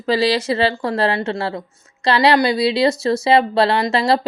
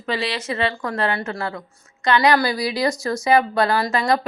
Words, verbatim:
పెళ్లి చేసిర్రని కొందరు అంటున్నారు. కానీ ఆమె వీడియోస్ చూసి బలవంతంగా